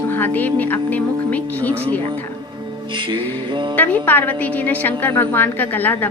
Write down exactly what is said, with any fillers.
महादेव ने अपने मुख में खींच लिया था। तभी पार्वती जी ने शंकर भगवान का गला